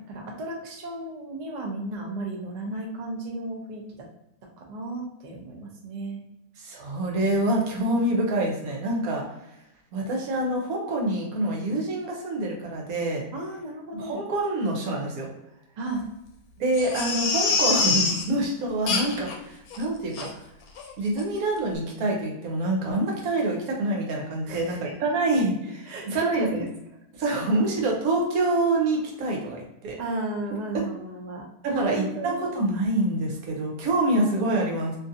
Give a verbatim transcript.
だからアトラクションにはみんなあんまり乗らない感じの雰囲気だったかなって思いますね。それは興味深いですね。なんか、私、あの、香港に行くのは友人が住んでるからで、ああ、なるほど。香港の人なんですよ。あ、で、あの、香港の人は、なんか、なんていうか、ディズニーランドに行きたいと言っても、なんか、あんな汚いとこ行きたくないみたいな感じで、なんか汚い、そうなんですか。そう、むしろ東京に行きたいとか言って。ああ、まあまあまあまあ。だから行ったことないんですけど、興味はすごいあります。